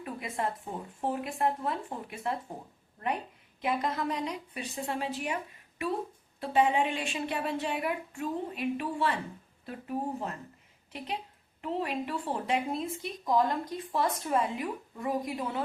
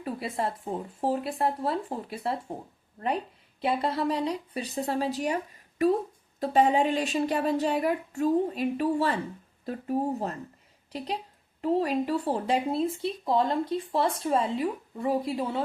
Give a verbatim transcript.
To के साथ four, four के साथ वन, फोर के साथ फोर, राइट। क्या कहा मैंने, फिर से समझिए आप, टू तो पहला रिलेशन क्या बन जाएगा, टू इंटू वन, तो टू वन, ठीक है। Two into four that means कि कॉलम की फर्स्ट वैल्यू रो की दोनों